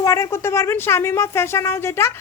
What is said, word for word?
order করতে পারবেন Shamima fashion house, এটা